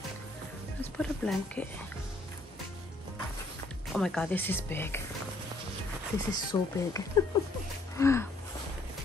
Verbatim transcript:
Let's put a blanket. Oh my god, this is big. This is so big.